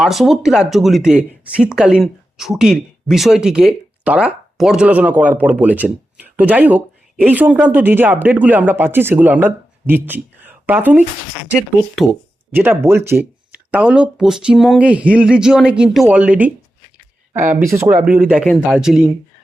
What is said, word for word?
পার্শ্ববর্তী রাজ্যগুলিতে শীতকালীন ছুটির বিষয়টিকে তারা পর্যালোচনা করার পর বলেছেন। তো যাই হোক, এই সংক্রান্ত যে যে আপডেটগুলি আমরা পাচ্ছি সেগুলো আমরা দিচ্ছি। প্রাথমিক যে তথ্য যেটা বলছে তা হলো পশ্চিমবঙ্গে হিল রিজিয়নে কিন্তু অলরেডি বিশেষ করে আপনি যদি দেখেন দার্জিলিং,